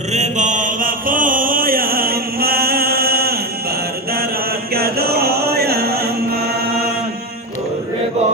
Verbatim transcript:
با وفایم من بر درت گدایم من